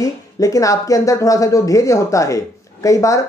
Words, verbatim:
लेकिन आपके अंदर थोड़ा सा जो धैर्य होता है, कई बार